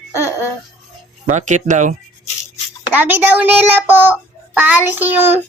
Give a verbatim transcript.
Uh-uh. Bakit daw? Sabi daw nila po, paalis yung